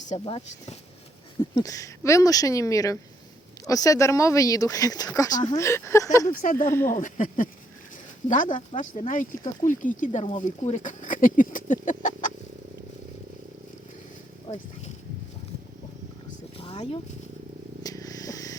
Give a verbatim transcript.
Бачите? Вимушені міри. Оце дармове їду, як то кажуть. Ага, в тебе все дармове. Да-да, бачите, навіть ті какульки і ті дармові, кури какають. Ось так. Розсипаю.